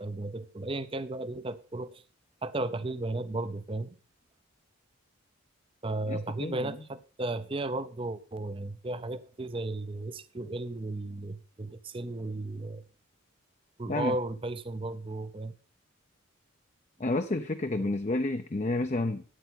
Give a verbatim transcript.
او هتدخل ايا كان بقى اللي انت هتدخله، حتى لو تحليل بيانات برضه، فاهم؟ يس فتحليل بيانات فاهم. حتى فيها برضه يعني فيها حاجات كتير زي الاس كيو ال والاكسل والار فاهمك. والبايثون برضه، فاهم؟ انا بس الفكره كانت بالنسبه لي ان هي مثلا